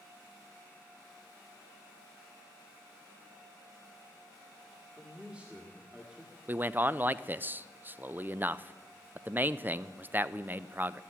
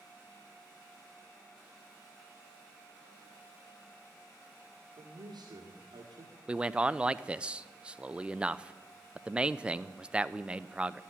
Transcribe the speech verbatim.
We went on like this, slowly enough, but the main thing was that we made progress.